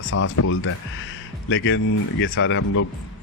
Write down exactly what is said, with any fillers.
सांस फूलता है। लेकिन ये सारे हम लोग